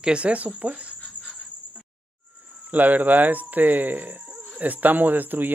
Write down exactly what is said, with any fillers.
¿Qué es eso, pues? La verdad, este, estamos destruyendo